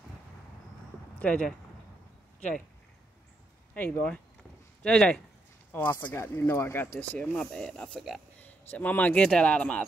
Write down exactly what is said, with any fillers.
J J. Jay. Hey, boy. J J. Oh, I forgot. You know I got this here. My bad. I forgot. Said, Mama, get that out of my